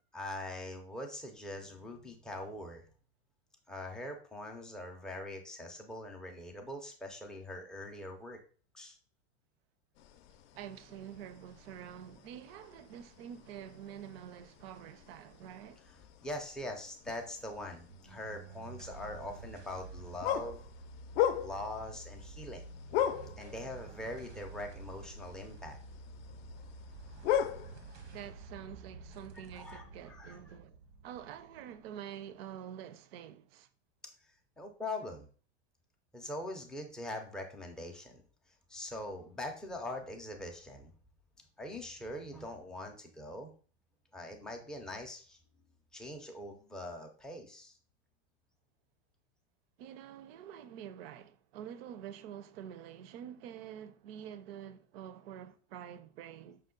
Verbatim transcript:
I would suggest Rupi Kaur. Uh, her poems are very accessible and relatable, especially her earlier works. I've seen her books around. They have that distinctive minimalist cover style, right? Yes, yes, that's the one. Her poems are often about love, loss, and healing, and they have a very direct emotional impact. That sounds like something I could get into. I'll add her to my uh, list. Thanks. No problem. It's always good to have recommendation. So, back to the art exhibition. Are you sure you don't want to go? Uh, it might be a nice change of uh, pace. You know, you might be right. A little visual stimulation could be a good uh, for a fried brain.